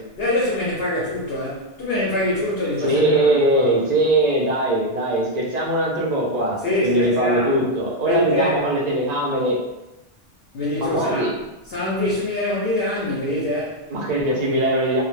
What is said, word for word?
E adesso me ne paga tutto, eh. Tu me ne paghi tutto di Sì, sì, dai, dai, scherziamo un altro po' qua, Sì, quindi mi pago scherziamo. tutto. Ora vediamo con le Perché telecamere, vedi ma tu, sarà, quanti? saranno diecimila euro di danni, vedi, eh? Ma che diecimila euro di